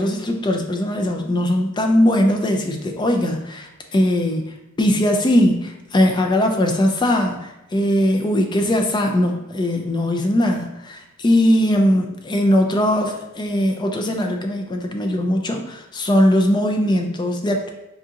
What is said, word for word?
Los instructores personalizados no son tan buenos de decirte, oiga, eh, pise así, eh, haga la fuerza así, eh, ubíquese así, no, eh, no dicen nada. Y um, en otro, eh, otro escenario que me di cuenta que me ayudó mucho son los movimientos de